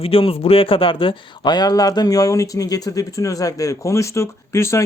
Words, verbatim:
Videomuz buraya kadardı. Ayarlarda M I U I on iki'nin getirdiği bütün özellikleri konuştuk. Bir sonraki